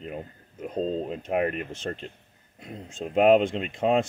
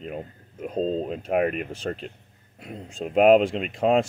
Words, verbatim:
you know, the whole entirety of the circuit. So the valve is going to be constant.